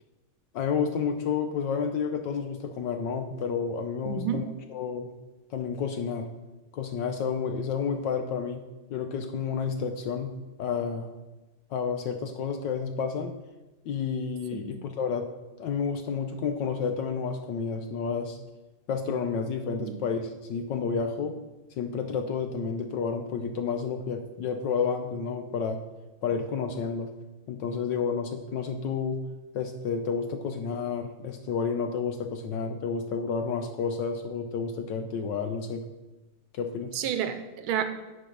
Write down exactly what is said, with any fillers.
A mí me gusta mucho, pues obviamente yo creo que a todos nos gusta comer, ¿no? Pero a mí me gusta Ujú. mucho también cocinar. Cocinar es algo muy, es algo muy padre para mí. Yo creo que es como una distracción a, a ciertas cosas que a veces pasan. Y, y Sí. pues la verdad, a mí me gusta mucho como conocer también nuevas comidas, nuevas gastronomías de diferentes países. Sí, cuando viajo siempre trato de también de probar un poquito más de lo que ya, ya he probado antes, ¿no? Para, para ir conociendo. Entonces digo, no sé, no sé tú, este, ¿te gusta cocinar? Este, o a no te gusta cocinar, ¿te gusta probar nuevas cosas o te gusta quedarte igual? No sé, ¿qué opinas? Sí, la, la,